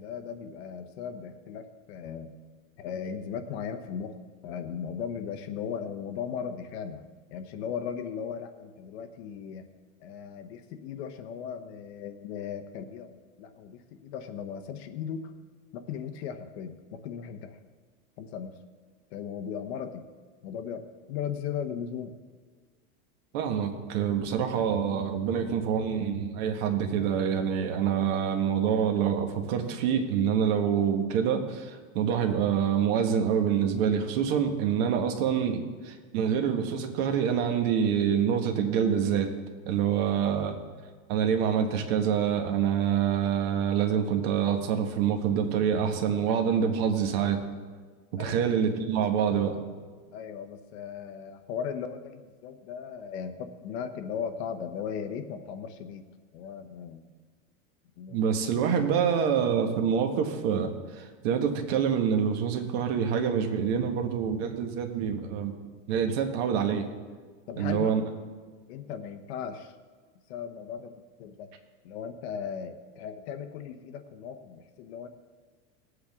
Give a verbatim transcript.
ده ده بيبقى بسبب اختلاف آه، آه، انزيمات معينه في المخ. فالموضوع ما بيبقاش اللي هو هو موضوع مرضي فعلا، يعني مش اللي هو الراجل اللي هو لا انت دلوقتي آه، بيغسل ايده عشان هو م- م- كان بيغ- لا هو بيغسل ايده عشان لو ما غسلش ايده ممكن يموت فيها حرفيا، ممكن يروح ينتحر خمسة على نفسه. فاهم؟ هو بيبقى مرضي، الموضوع بيبقى مرض زياده عن اللزوم. فاهمك بصراحة. ربنا يكون في عون أي حد كده. يعني أنا الموضوع لو فكرت فيه إن أنا لو كده الموضوع هيبقى مؤذن أوي بالنسبة لي، خصوصا إن أنا أصلا من غير اللصوص القهري أنا عندي نقطة الجلد الذات، اللي هو أنا ليه ما عملتش كذا، أنا لازم كنت أتصرف في الموقف ده بطريقة أحسن، وأقعد أندب حظي ساعات. ايوه متخيل الاتنين مع بعض بقى. ايوه بس آه، حوار اللي هو جلد الذات ده، يعني حط في دماغك اللي هو قاعده اللي هو يا ريت ما بتعمرش بيت. هو بس الواحد بقى في المواقف آه، زي ما انت بتتكلم ان الوسواس القهري حاجه مش بايدينا، برضو جلد الذات بيبقى الانسان اتعود عليه. طب اللي هل هو انت ما ينفعش بسبب الموضوع ده ده لو انت تع- تعمل كل اللي في ايدك في الموقف، بحيث اللي هو